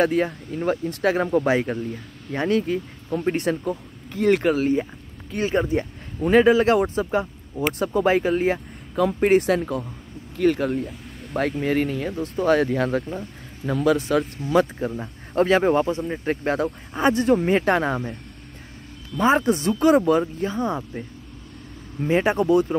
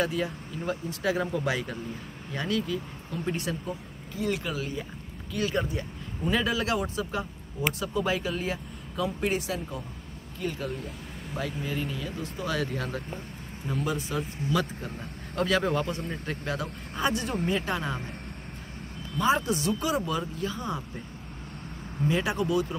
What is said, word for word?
दिया, इंस्टाग्राम को बाय कर लिया, यानी कि कंपटीशन को किल कर लिया, किल कर दिया। उन्हें डर लगा व्हाट्सअप का, व्हाट्सअप को बाय कर लिया, कंपटीशन को किल कर लिया। बाइक मेरी नहीं है दोस्तों, आया ध्यान रखना, नंबर सर्च मत करना। अब यहाँ पे वापस अपने ट्रैक पे आता हूँ। आज जो मेटा नाम है, मार्क जुकरबर्ग यहाँ पे मेटा को बहुत